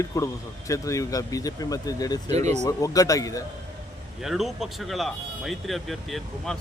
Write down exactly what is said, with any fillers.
ಕೊಡಬಹುದು ಸರ್. ಕ್ಷೇತ್ರ ಈಗ ಬಿಜೆಪಿ ಮತ್ತು ಜೆ ಡಿ ಎಸ್ ಒಗ್ಗಟ್ಟಾಗಿದೆ. ಎರಡೂ ಪಕ್ಷಗಳ ಮೈತ್ರಿ ಅಭ್ಯರ್ಥಿ ಏನು ಕುಮಾರ್